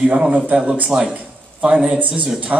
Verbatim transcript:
I don't know if that looks like finances or time.